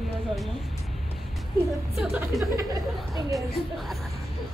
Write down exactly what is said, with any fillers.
years almost. So